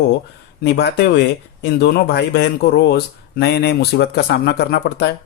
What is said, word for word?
को निभाते हुए इन दोनों भाई बहन को रोज नए नए मुसीबत का सामना करना पड़ता है।